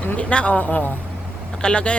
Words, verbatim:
Hindi na, oo. Nakalagay